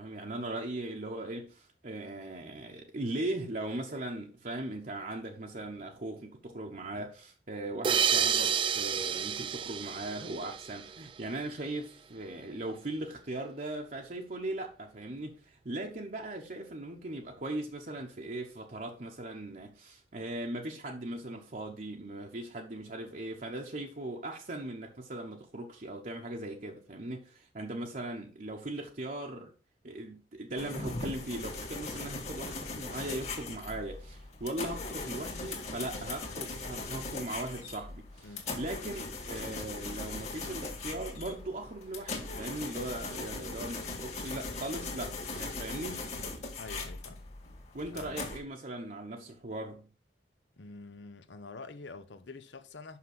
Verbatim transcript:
يعني انا رايي اللي هو ايه، آه ليه لو مثلا فاهم انت عندك مثلا اخوك ممكن تخرج معاه، آه واحد صاحبك آه ممكن تخرج معاه هو احسن. يعني انا شايف آه لو في الاختيار ده فشايفه ليه لا، فاهمني. لكن بقى شايف انه ممكن يبقى كويس مثلا في ايه، في فترات مثلا آه مفيش حد مثلا فاضي، مفيش حد مش عارف ايه، فده شايفه احسن من انك مثلا ما تخرجش او تعمل حاجه زي كده، فاهمني. يعني انت مثلا لو في الاختيار، ده اللي انا بتكلم فيه، لو فاكر مثلا انا هاخد واحد صاحبي معايا يخرج معايا ولا هخرج لوحدي، فلا هخرج هخرج مع واحد صاحبي. لكن آه لو مفيش الاختيار برضو اخرج لوحدي، فاهمني. اللي هو اللي هو ما تخرجش لا خالص لا، فاهمني. ايوه. وانت رايك ايه مثلا عن نفس الحوار؟ امم انا رايي او تفضيلي الشخصي انا